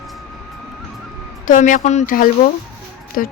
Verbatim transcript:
তো আমি এখন ঢালবো। তো